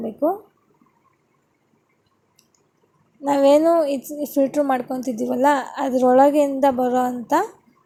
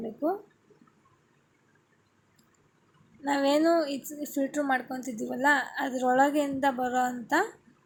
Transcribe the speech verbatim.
ಬೇಕು. ನಾವೇನು ಇದು ಫಿಲ್ಟ್ರ್ ಮಾಡ್ಕೊತಿದ್ದೀವಲ್ಲ ಅದರೊಳಗಿಂದ ಬರೋ ಅಂಥ